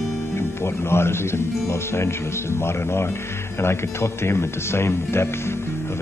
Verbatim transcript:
important artist in Los Angeles in modern art, and I could talk to him at the same depth